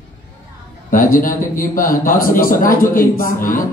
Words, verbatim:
Radyo natin, Kimba. Handa oh, sa Radyo Kimba.